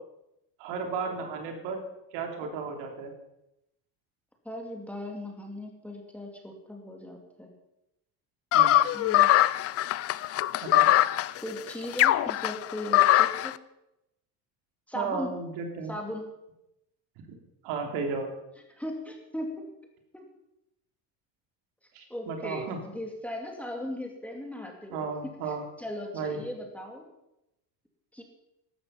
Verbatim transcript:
हर बार नहाने पर क्या छोटा हो जाता है? हर बार नहाने पर क्या छोटा हो जाता है? हम्म। ये बताओ। कोई चीज है, मतलब कोई ऑब्जेक्ट है? साबुन। हाँ, ऑब्जेक्ट है। साबुन। हाँ, सही जवाब। ओके। बताओ। घिसता है ना, साबुन घिसते हैं ना नहाते हुए। हाँ हाँ। चलो अच्छा, भाई। ये बताओ कि